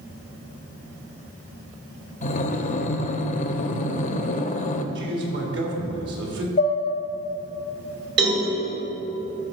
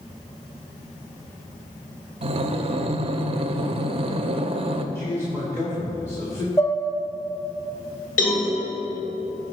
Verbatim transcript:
Choose my government's official.